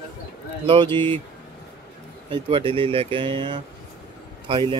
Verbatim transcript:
लो जी अज तुहाडे लई लैके आए हैं थाईलैंड